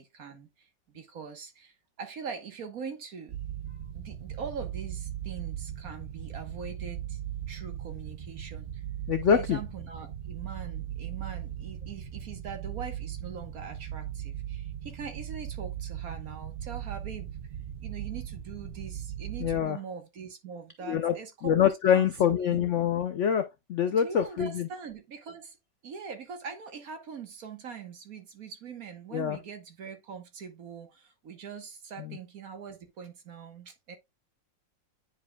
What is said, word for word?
they can, because I feel like if you're going to the, all of these things can be avoided through communication. For Exactly. example, now a man, a man, i- if if it's that the wife is no longer attractive, he can easily talk to her now, tell her, babe, you know, you need to do this, you need to do Yeah. more of this, more of You're that. not There's you're not couples trying for me counseling. anymore. Yeah. There's Do lots you of reasons. understand? Because yeah, because I know it happens sometimes with with women when Yeah. we get very comfortable, we just start Mm. thinking, ah, what's the point now?